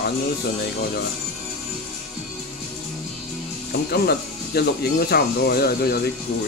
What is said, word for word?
玩都順利過咗啦。咁今日嘅錄影都差唔多啦，因為都有啲攰。